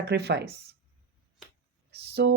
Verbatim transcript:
sacrifice. So